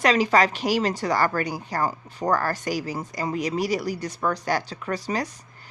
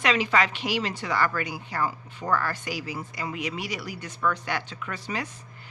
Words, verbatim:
seventy-five came into the operating account for our savings, and we immediately dispersed that to Christmas.